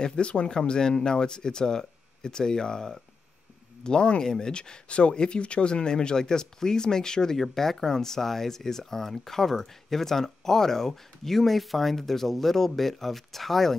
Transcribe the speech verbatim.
if this one comes in, now it's it's a it's a uh, long image. So if you've chosen an image like this, please make sure that your background size is on cover. If it's on auto, you may find that there's a little bit of tiling.